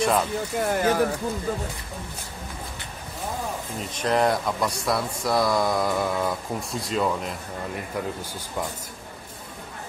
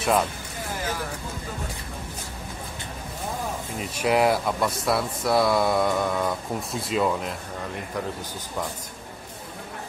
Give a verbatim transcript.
Quindi c'è abbastanza confusione all'interno di questo spazio.